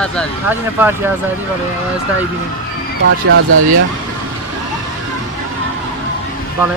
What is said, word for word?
आज ने पार्टी आज़ादी वाले sta aí vindo parte आज़ादी है वाले